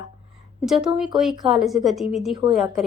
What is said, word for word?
ਜਦੋਂ ਵੀ ਕੋਈ ਕਾਲਜ ਗਤੀਵਿਧੀ ਹੋਇਆ ਕਰੇ